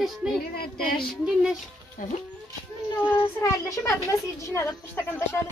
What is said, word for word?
እንዴት ነሽ? እንዴት ነሽ? ስራ አለሽ? ማጥመስ ይጅሽና አጥፍሽ ተቀምጠሻል።